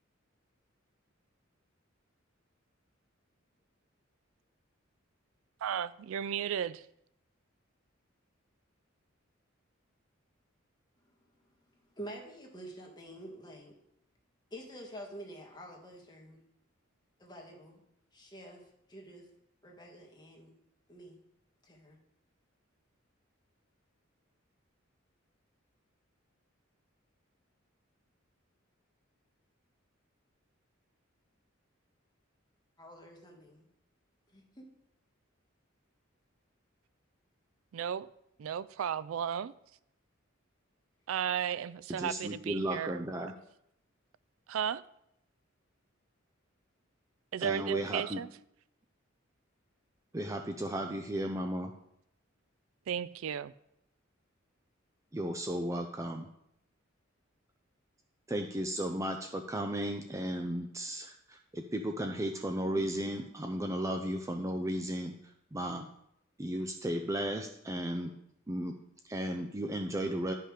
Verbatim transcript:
Uh, you're muted. Maybe it was something like it still shows me that all of us are available. Chef, Judith, Rebecca, and me, Tara. All or something. No, no problem. I am so Just happy to be luck here. On that. Huh? Is there and a notification? We're happy to have you here, Mama. Thank you. You're so welcome. Thank you so much for coming. And if people can hate for no reason, I'm going to love you for no reason. But you stay blessed and, and you enjoy the rest.